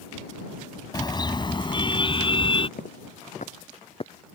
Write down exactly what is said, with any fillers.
(no speech)